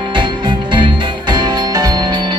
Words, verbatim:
(no speech)